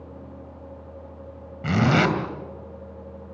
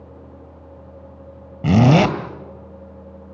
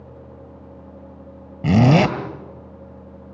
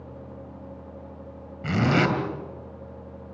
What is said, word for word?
(no speech)